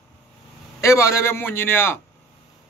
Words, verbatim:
e ba rebe munyine a